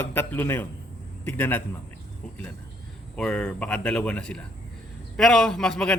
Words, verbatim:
Pag tatlo na yun, tignan natin mamaya kung ilan na. Or baka dalawa na sila. Pero mas maganda